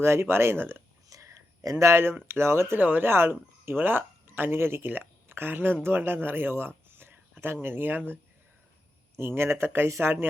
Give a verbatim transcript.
കാരി പറയുന്നത്. എന്തായാലും ലോകത്തിലെ ഒരാളും ഇവളെ അനുകരിക്കില്ല. കാരണം എന്തുകൊണ്ടാണെന്നറിയാവോ? അതങ്ങനെയാണ്. ഇങ്ങനത്തെ കൈസാടിനെ